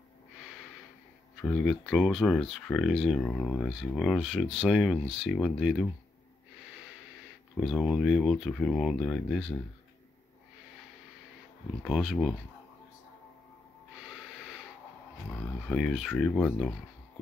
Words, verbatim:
Try to get closer. It's crazy, bro. I say, well, I should save and see what they do, because I won't be able to film all day like this. Impossible. If I use tripod though.